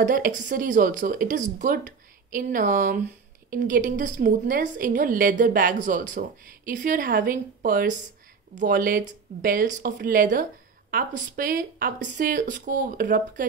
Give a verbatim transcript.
other accessories also. It is good in um, in getting the smoothness in your leather bags also. If you're having purse, wallets, belts of leather, आप उस पे आप इससे उसको रब कर